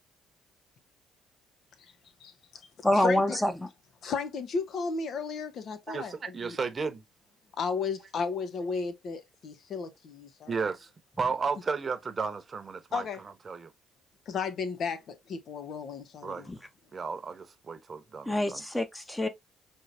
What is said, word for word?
Hold on Frank, one second. Frank, did you call me earlier? Because I thought yes, I yes, I did. I was I was away at the facilities. So. Yes. Well, I'll tell you after Donna's turn when it's my okay. turn. I'll tell you. Because I'd been back, but people were rolling. So right. Yeah, I'll, I'll just wait till it's done. All right, six two.